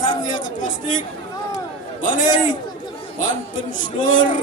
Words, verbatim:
Yang ke plastik, balai, ban penslur.